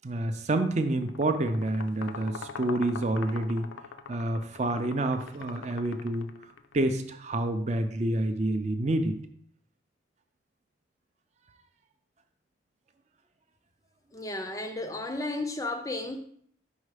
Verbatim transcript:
uh, something important, and uh, the story is already uh, far enough uh, away to test how badly I really need it. Yeah, and online shopping.